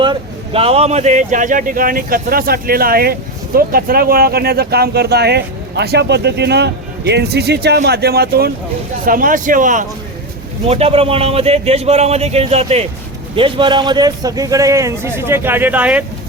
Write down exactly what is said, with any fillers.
गावामध्ये ज्या ज्या ठिकाणी कचरा साठलेला आहे तो कचरा गोळा करण्याचं काम करत आहे। अशा पद्धतीनं एनसीसीच्या माध्यमातून समाजसेवा मोठ्या प्रमाणामध्ये देशभरामध्ये केली जाते। देशभरामध्ये सगळीकडे हे एनसीसीचे कॅडेट आहेत।